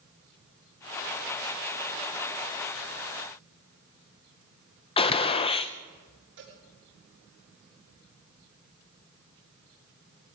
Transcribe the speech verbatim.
(no speech)